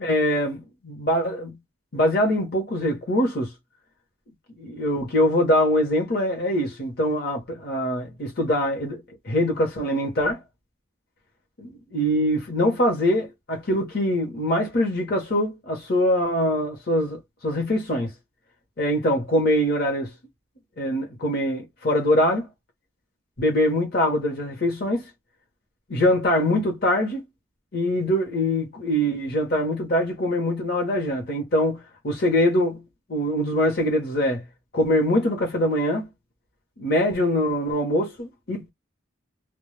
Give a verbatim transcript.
é, ba- baseado em poucos recursos, o que eu vou dar um exemplo é, é isso. Então, a, a estudar edu- reeducação alimentar e não fazer aquilo que mais prejudica a sua, a sua, suas, suas refeições. É, então, comer em horários, é, comer fora do horário, beber muita água durante as refeições, jantar muito tarde e, dur- e- e jantar muito tarde e comer muito na hora da janta. Então, o segredo, o- um dos maiores segredos é comer muito no café da manhã, médio no, no almoço e